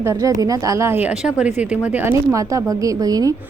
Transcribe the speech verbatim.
दर्जा देण्यात आला आहे. अशा परिस्थितीमध्ये अनेक माता भगी बहिणी